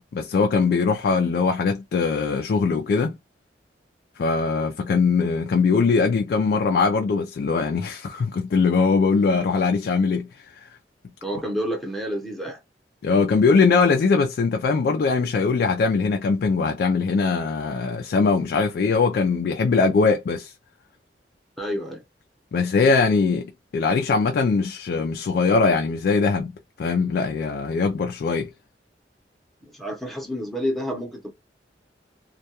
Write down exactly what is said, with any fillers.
بس هو كان بيروحها اللي هو حاجات آه، شغل وكده. ف... فكان كان بيقول لي اجي كام مره معاه برضو، بس اللي هو يعني كنت اللي هو بقول له اروح العريش اعمل ايه. هو كان بيقول لك ان هي لذيذه يعني. هو كان بيقول لي انها لذيذه، بس انت فاهم برضو يعني مش هيقول لي هتعمل هنا كامبينج وهتعمل هنا سما ومش عارف ايه. هو كان بيحب الاجواء بس. ايوه ايوه. بس هي يعني العريش عامه مش مش صغيره يعني، مش زي دهب فاهم، لا هي هي اكبر شويه. مش عارف، انا حاسس بالنسبه لي دهب ممكن